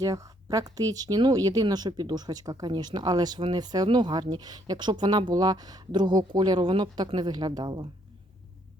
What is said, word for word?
практичні. Ну, єдине, що підошвочка, звісно, але ж вони все одно гарні. Якщо б вона була другого кольору, воно б так не виглядало.